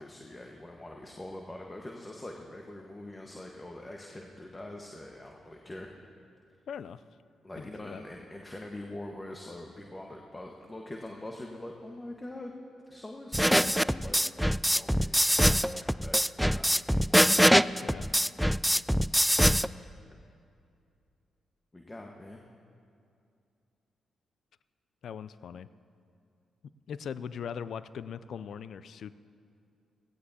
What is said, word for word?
So yeah, you wouldn't want to be spoiled about it. But if it's just like a regular movie and it's like, oh, the X character dies, yeah, I don't really care. Fair enough. Like, you know, in, in Infinity War, where it's like people on the bus, little kids on the bus, people are like, oh my god, so and so. We got it, man. That one's funny. It said, would you rather watch Good Mythical Morning or Suit